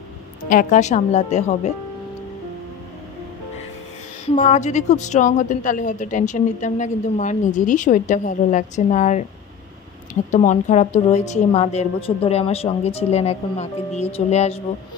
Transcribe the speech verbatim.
একা সামলাতে হবে। মা যদি খুব স্ট্রং হতেন তাহলে হয়তো টেনশন নিতাম না, কিন্তু মার নিজেরই শরীরটা ভালো লাগছে না, আর একটা মন খারাপ তো রয়েছে। মা দেড় বছর ধরে আমার সঙ্গে ছিলেন, এখন মাকে দিয়ে চলে আসবো,